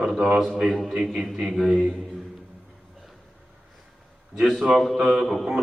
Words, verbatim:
ਅਰਦਾਸ ਬੇਨਤੀ ਕੀਤੀ ਗਈ। ਜਿਸ ਵਕਤ ਹੁਕਮ